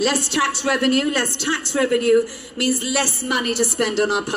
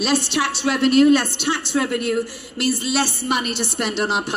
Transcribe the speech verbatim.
Less tax revenue, less tax revenue means less money to spend on our public.